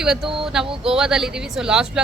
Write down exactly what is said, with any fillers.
ಇವತ್ತು ನಾವು ಗೋವಾದಲ್ಲಿ ಇದೀವಿ. So last